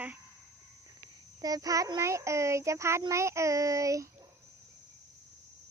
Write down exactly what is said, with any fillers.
จะพัดไหมเอ่ยจะพัดไหมเอ่ย